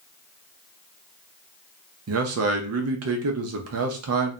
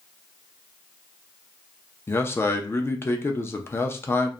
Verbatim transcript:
Yes, I really take it as a pastime